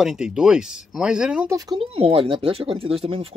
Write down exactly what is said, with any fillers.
quarenta e dois, mas ele não tá ficando mole, né? Apesar de que a quarenta e dois também não ficou